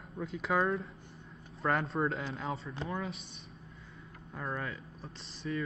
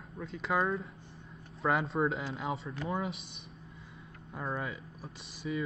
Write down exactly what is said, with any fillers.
rookie card, Bradford and Alfred Morris. Alright, let's see.